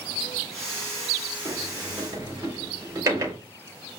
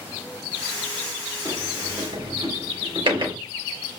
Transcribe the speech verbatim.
(no speech)